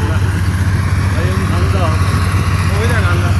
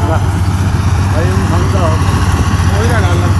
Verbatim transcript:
Ayın hangi dağ? Oydan Allah.